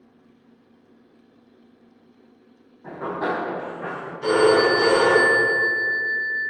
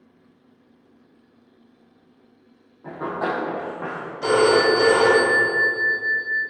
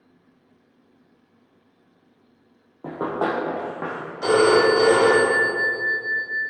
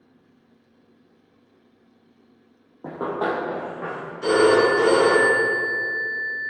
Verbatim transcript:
(no speech)